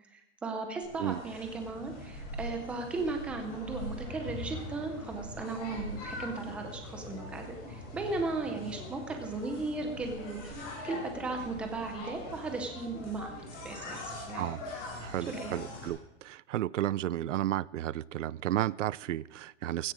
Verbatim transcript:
فباحسّها إمم. يعني كمان آآ فكل ما كان موضوع متكرر جدًا خلص أنا هون حكمت على هذا الشخص إنه كاذب، بينما يعني ش موقف صغير كل كل فترات متباعدة فهذا الشيء ما بيأثّر يعني، آه، شو حلو، حلو، رأيك؟ حلو، حلو كلام جميل، أنا معك بهذا الكلام، كمان بتعرفي يعني